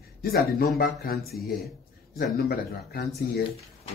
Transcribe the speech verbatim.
These are the number counting here. These are the number that we are counting here.